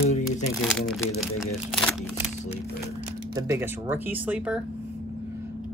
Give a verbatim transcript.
Who do you think is going to be the biggest rookie sleeper? The biggest rookie sleeper?